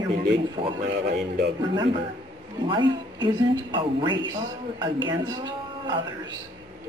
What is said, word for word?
Remember, remember, life isn't a race against others.